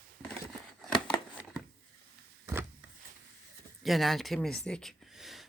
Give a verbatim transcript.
Genel temizlik.